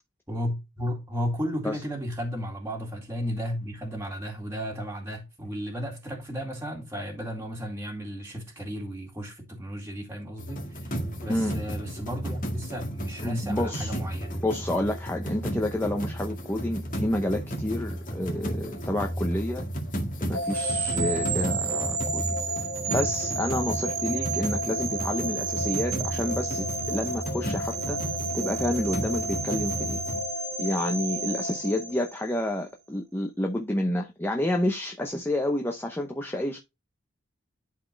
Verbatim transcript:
هو هو كله كده بس. كده بيخدم على بعضه، فهتلاقي ان ده بيخدم على ده وده تبع ده، واللي بدأ في تراك في ده مثلا فبدأ ان هو مثلا يعمل شيفت كارير ويخش في التكنولوجيا دي، فاهم قصدي؟ بس امم بس برضه يعني لسه مش راسم على حاجة بص معينة. بص اقول لك حاجه، انت كده كده لو مش حابب كودينج، في مجالات كتير آه، تبع الكليه مفيش آه، فيها كودينج. بس انا نصيحتي ليك انك لازم تتعلم الاساسيات، عشان بس لما تخش حتى تبقى فاهم اللي قدامك بيتكلم في ايه. يعني الاساسيات ديت حاجه ل- لابد منها، يعني هي مش اساسيه قوي بس عشان تخش اي